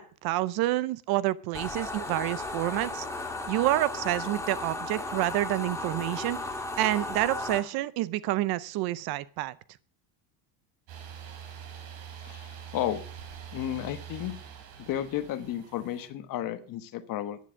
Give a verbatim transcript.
thousands other places in various formats. You are obsessed with the object rather than the information, and that obsession is becoming a suicide pact. Oh, mm, I think the object and the information are inseparable.